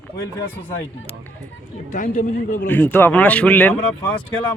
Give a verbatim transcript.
Welfare society. টাইমটা maintain করে বলা। তো আপনারা শুনলেন, আমরা ফার্স্ট খেলা